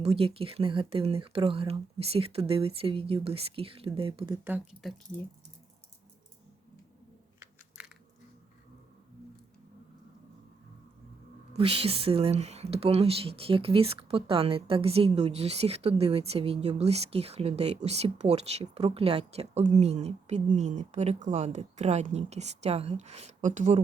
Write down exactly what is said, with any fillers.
будь-яких негативних програм. Усі, хто дивиться відео, близьких людей, буде так і так є. Вищі сили, допоможіть. Як віск потане, так зійдуть з усіх, хто дивиться відео, близьких людей, усі порчі, прокляття, обміни, підміни, переклади, крадніки, стяги, отвору.